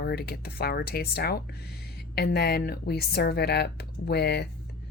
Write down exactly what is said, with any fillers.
to get the flour taste out. And then we serve it up with